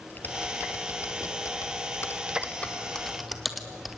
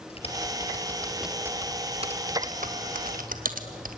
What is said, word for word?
(no speech)